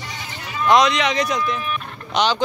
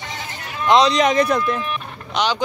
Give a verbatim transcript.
आओ जी आगे चलते हैं। आपको